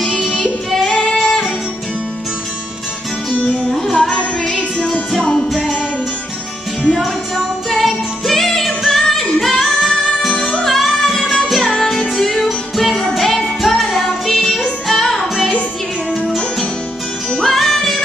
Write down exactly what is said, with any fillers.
When a heart breaks, no, don't break. No, don't break. If I know, what am I gonna do when the best part of me was always you? What